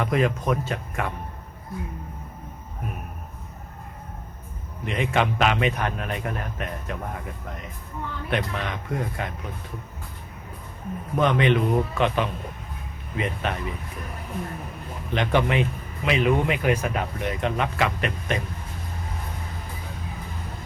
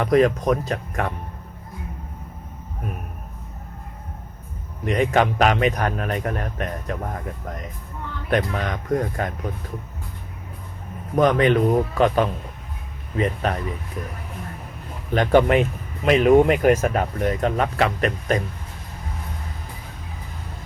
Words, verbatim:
เพื่อจะพ้นจากกรรมหรือให้กรรมตามไม่ทันอะไรก็แล้วแต่จะว่ากันไปแต่มาเพื่อการพ้นทุกข์เมื่อไม่รู้ก็ต้องเวียนตายเวียนเกิดแล้วก็ไม่ไม่รู้ไม่เคยสดับเลยก็รับกรรมเต็มเต็ม